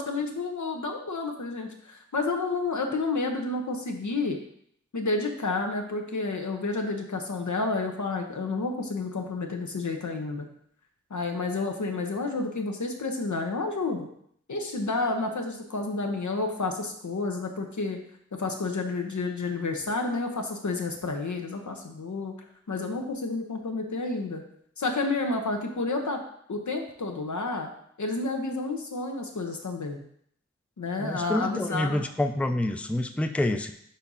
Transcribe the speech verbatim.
também, tipo, dá um pano. Eu falei, gente, mas eu, não, eu tenho medo de não conseguir me dedicar, né? Porque eu vejo a dedicação dela e eu falo, ah, eu não vou conseguir me comprometer desse jeito ainda. Aí, mas eu falei, mas eu ajudo, o que vocês precisarem, eu ajudo. Ixi, dá, na festa do Cosmo Damião eu faço as coisas, né? Porque eu faço coisas de, de, de aniversário, né? Eu faço as coisinhas pra eles, eu faço bolo, mas eu não consigo me comprometer ainda. Só que a minha irmã fala que por eu estar o tempo todo lá, eles me avisam em sonho as coisas também. Né? Mas como é o nível de compromisso? Me explica isso.